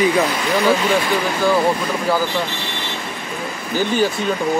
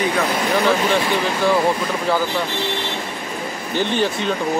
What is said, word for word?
ਠੀਕ ਆ ਇਹਨਾਂ ਨੂੰ ਐਂਬੂਲੈਂਸ ਦੇ ਵਿੱਚ ਹਸਪੀਟਲ ਪਹੁੰਚਾ ਦਿੱਤਾ। ਡੇਲੀ ਐਕਸੀਡੈਂਟ ਹੋ